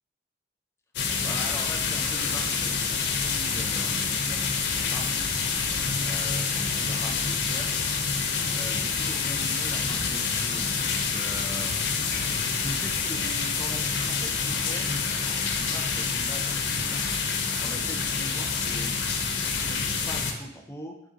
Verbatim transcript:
Voilà, alors là, c'est un peu de marque qui euh, marque, euh, la marque de fer. Euh, du coup, aucun niveau, la marque de fer. Euh, je sais que dans la en fait, je fais une marque de fer. Dans la tête du moment, c'est pas trop trop.